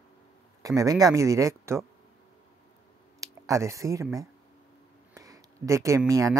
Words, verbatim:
que me venga a mi directo a decirme de que mi análisis